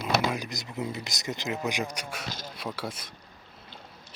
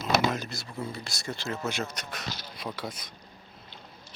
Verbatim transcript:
Normalde biz bugün bir bisiklet turu yapacaktık. Fakat